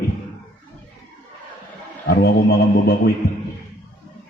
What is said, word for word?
Arwah aku makan boba kuit.